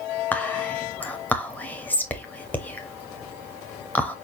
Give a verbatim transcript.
I will always be with you.